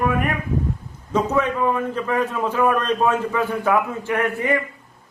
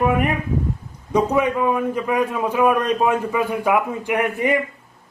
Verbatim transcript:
దుక్కువైపోవని చెప్పేసి ముసలివాడు అయిపోవని చెప్పేసి తాపం ఇచ్చేసి